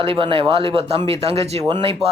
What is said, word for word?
வாலிபனை வாலிப தம்பி தங்கச்சி உன்னை